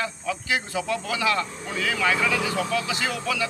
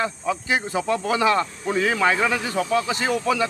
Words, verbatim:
अख्खी शॉपां बंद आहा, पूण ही मायग्रंटाची शॉपां कशी ओपन जाता